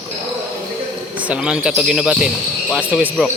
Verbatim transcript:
Salamanca to Guinobatin. Pasto Westbrook.